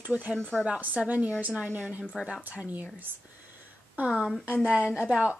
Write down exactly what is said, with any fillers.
with him for about seven years and I'd known him for about ten years. Um, and then about